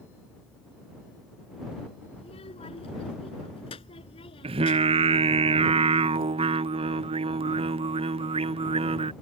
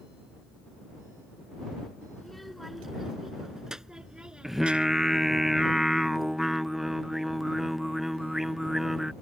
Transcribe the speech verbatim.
Hmm.